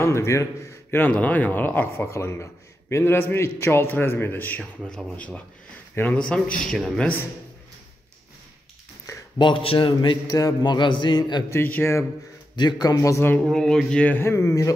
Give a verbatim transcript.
ver verandani aynalari akfa qilingan. Men rasmiy ikki olti razmerda ishlayman, hurmatli obunachilar. Verandasi ham kichkina emas. Bog'cha, maktab, magazin, apteka, dekkan bazar, urologiya, hamma